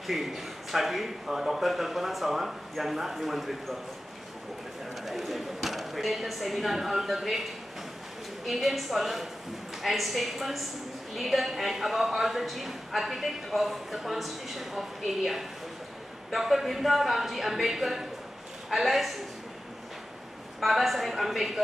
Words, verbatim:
साठी डॉक्टर कल्पना चव्हाण यांना निमंत्रित करतो. Then the seminar on the great Indian scholar and statesman, leader and above all the chief architect of the Constitution of India, Doctor Bhimrao Ramji Ambedkar, alias Baba Saheb Ambedkar.